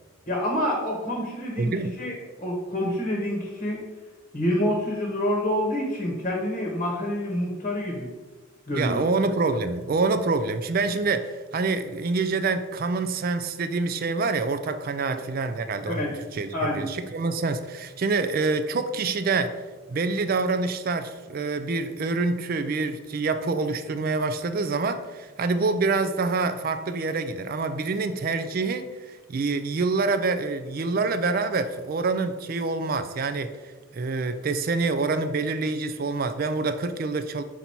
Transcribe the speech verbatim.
Ya ama o komşu dediğin kişi, o komşu dediğin kişi yirmi otuz yıldır orada olduğu için kendini mahallenin muhtarı gibi Ya o görüyor. onun problemi. O onun problemi. Şimdi ben şimdi hani İngilizceden common sense dediğimiz şey var ya, ortak kanaat filan, herhalde onun Evet, Türkçe'ye aynen. çevirisi common sense. Şimdi e, çok kişide belli davranışlar e, bir örüntü, bir yapı oluşturmaya başladığı zaman hani bu biraz daha farklı bir yere gider. Ama birinin tercihi y- yıllara be- yıllarla beraber oranın şeyi olmaz. Yani e, deseni, oranın belirleyicisi olmaz. Ben burada kırk yıldır çalışıyorum,